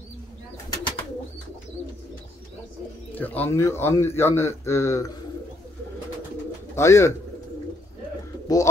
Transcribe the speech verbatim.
Der anlıyor, an, yani e, dayı bu